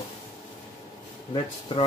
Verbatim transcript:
Let's try